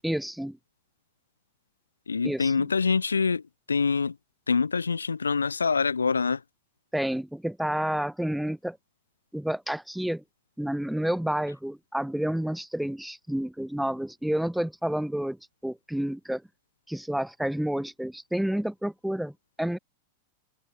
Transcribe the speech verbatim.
Isso, E tem isso. muita gente, tem, tem muita gente entrando nessa área agora, né? Tem, porque tá, tem muita. Aqui na- no meu bairro abriram umas três clínicas novas. E eu não tô te falando, tipo, clínica que, sei lá, fica as moscas. Tem muita procura. É